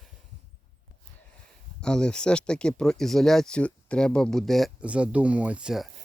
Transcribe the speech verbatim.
Але все ж таки про ізоляцію треба буде задумуватися.